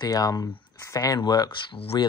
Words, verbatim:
the um, fan works really